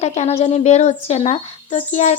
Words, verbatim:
এটা কেন জানি বের হচ্ছে না। তো কি আর